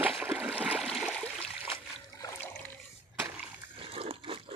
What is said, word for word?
(no speech)